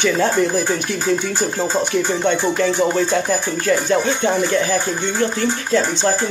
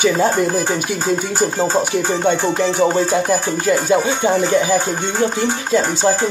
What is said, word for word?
Cannot be living, scheme, team, team, so no thoughts, keeping by full gangs, always attacking, jetting out, trying to get hacking, you and your team can't be slacking.